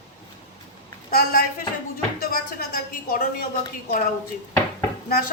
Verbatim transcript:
তার লাইফে সে বুঝে উঠতে পারছে না তার কি করণীয় বা কি করা উচিত। না